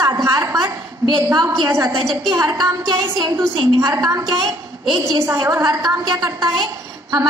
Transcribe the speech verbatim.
आधार पर भेदभाव किया जाता है, जबकि हर काम क्या है, सेम टू सेम है। हर काम क्या है, एक जैसा है। और हर काम क्या करता है, हमारे